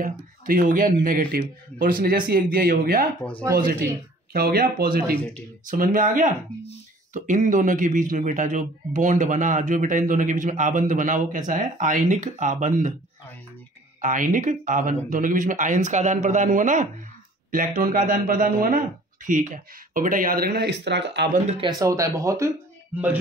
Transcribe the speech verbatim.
तो ये हो गया नेगेटिव, और इसने जैसे एक दिया ये हो गया पॉजिटिव। क्या हो गया? पॉजिटिव। समझ में आ गया? तो इन दोनों के बीच में बेटा जो बॉन्ड बना, जो बेटा इन दोनों के बीच में आबंध बना, वो कैसा है? आयनिक आबंध। आयनिक आबंध, दोनों के बीच में आयंस का आदान प्रदान हुआ ना, इलेक्ट्रॉन का आदान प्रदान हुआ ना। ठीक है, और बेटा याद रखना इस तरह का आबंध कैसा होता है? बहुत मजबूत।